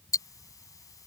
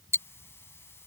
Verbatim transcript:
(no speech)